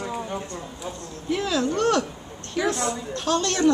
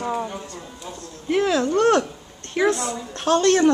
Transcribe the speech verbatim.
Yeah, look. Here's Holly and the